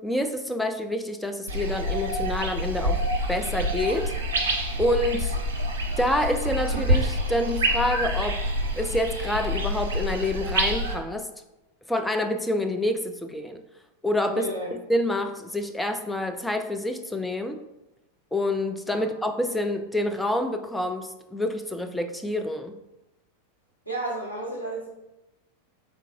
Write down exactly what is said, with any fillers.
Mir ist es zum Beispiel wichtig, dass es dir dann emotional am Ende auch besser geht. Und da ist ja natürlich dann die Frage, ob es jetzt gerade überhaupt in dein Leben reinpasst, von einer Beziehung in die nächste zu gehen. Oder ob es Sinn macht, sich erstmal Zeit für sich zu nehmen und damit auch ein bisschen den Raum bekommst, wirklich zu reflektieren. Ja, also man muss ja das